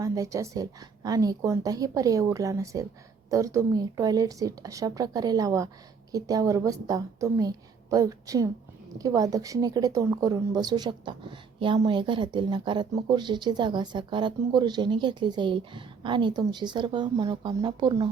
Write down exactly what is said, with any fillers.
बांधायचे असेल आणि कोणताही पर्याय उरला नसेल तर तुम्ही टॉयलेट सीट अशा प्रकारे लावा की त्यावर बसता तुम्ही पश्चिम किंवा दक्षिणेकडे तोंड करून बसू शकता. यामुळे घरातील नकारात्मक ऊर्जेची जागा सकारात्मक ऊर्जेने घेतली जाईल आणि तुमची सर्व मनोकामना पूर्ण